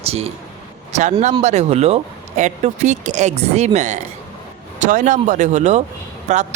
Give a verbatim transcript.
জি। চার নম্বরে হলো অ্যাটোপিক একজিমা। ছয় নম্বরে হলো প্রাথমিক